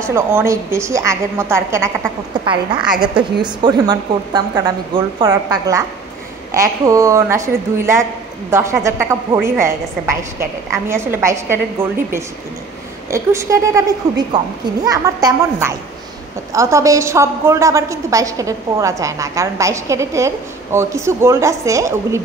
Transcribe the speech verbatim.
আসলে অনেক বেশি আগের মতো আর কেনাকাটা করতে পারি না। আগে তো হিউজ পরিমাণ করতাম, কারণ আমি গোল্ড পরার পাগলা। এখন আসলে দুই লাখ দশ হাজার টাকা ভরি হয়ে গেছে বাইশ ক্যারেট। আমি আসলে বাইশ ক্যারেট গোল্ডই বেশি কিনি, একুশ ক্যারেট আমি খুবই কম কিনি, আমার তেমন নাই। তবে সব গোল্ড আবার কিন্তু বাইশ ক্যারেট পরা যায় না, কারণ বাইশ ক্যারেটের ও কিছু গোল্ড আছে ওগুলি